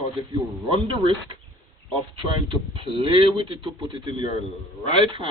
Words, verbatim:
Because if you run the risk of trying to play with it to put it in your right hand,